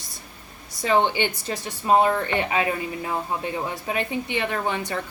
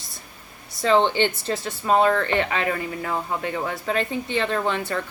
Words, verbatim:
So it's just a smaller, I don't even know how big it was, but I think the other ones are